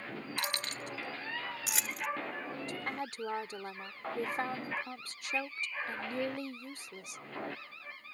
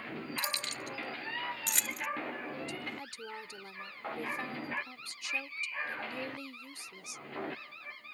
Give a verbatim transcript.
To add to our dilemma, we found the pumps choked and nearly useless.